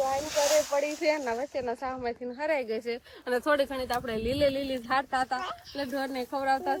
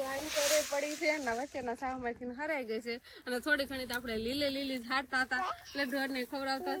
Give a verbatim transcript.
આમ કરે પડી છે ને વચ્ચેના શાકમાંથી હરાઈ ગઈ છે અને થોડી ઘણી તો આપણે લીલે લીલી ઝાડતા હતા એટલે ઢોરને ખવડાવતા